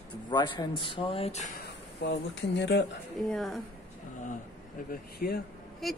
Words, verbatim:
The right hand side while looking at it. Yeah. Uh, over here. It